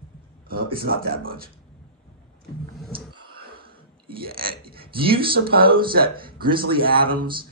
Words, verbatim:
Uh, it's not that much. Yeah. Do you suppose that Grizzly Adams